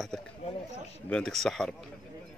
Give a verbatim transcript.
بنتك الصحة رب.